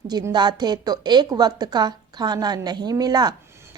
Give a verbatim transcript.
जिंदा थे तो एक वक्त का खाना नहीं मिला।